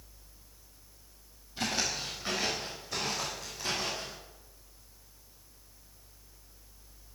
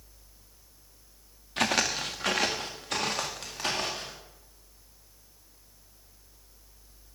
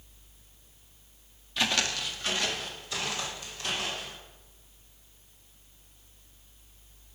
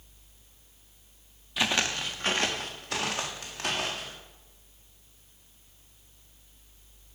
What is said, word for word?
(no speech)